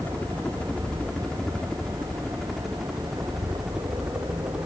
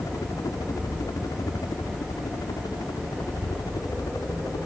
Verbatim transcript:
(no speech)